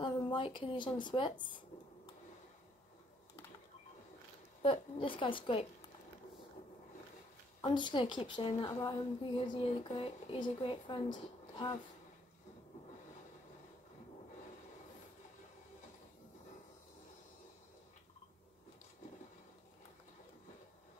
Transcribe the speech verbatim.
Ivan White can do some threats. But this guy's great. I'm just going to keep saying that about him because he is a great, he's a great friend to have.